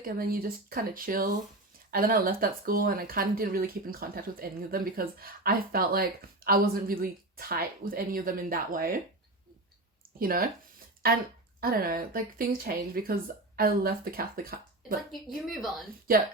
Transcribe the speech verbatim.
and then you just kind of chill. And then I left that school and I kind of didn't really keep in contact with any of them because I felt like I wasn't really tight with any of them in that way, you know? And I don't know, like things change because I left the Catholic... Like, like you, you move on. Yeah.